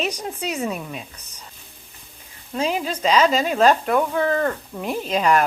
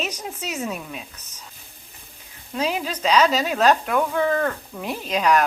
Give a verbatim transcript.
Asian seasoning mix. And then you just add any leftover meat you have.